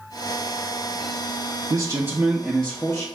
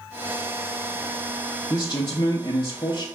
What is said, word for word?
This gentleman and his horse